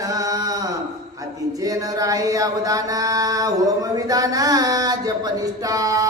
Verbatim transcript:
अतिचेन राही अवदाना ओम विधाना जपनिष्ठा